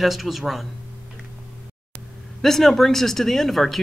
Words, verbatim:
test was run. This now brings us to the end of our Q